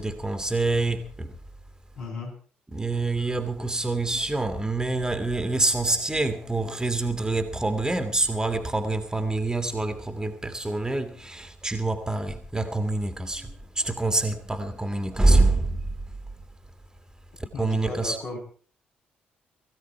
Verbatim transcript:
des conseils. Mhm. Il y a beaucoup de solutions, mais la- l'essentiel pour résoudre les problèmes, soit les problèmes familiaux, soit les problèmes personnels, tu dois parler, la communication. Je te conseille par la communication. La communication. D'accord.